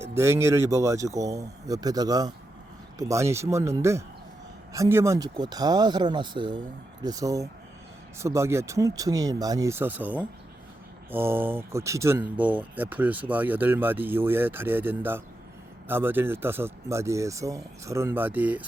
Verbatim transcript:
냉해를 입어가지고 옆에다가 또 많이 심었는데 한 개만 죽고 다 살아났어요. 그래서 수박이 총총이 많이 있어서 어, 그 기준 뭐 애플 수박 여덟 마디 이후에 달여야 된다. 나머지는 열다섯 마디에서 서른 마디,